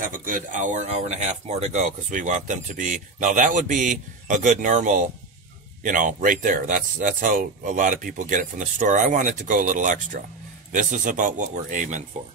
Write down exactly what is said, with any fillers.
have a good hour, hour and a half more to go, because we want them to be, now that would be a good normal, you know, right there. That's, that's how a lot of people get it from the store. I want it to go a little extra. This is about what we're aiming for.